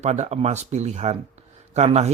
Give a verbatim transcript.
pada emas pilihan. Karena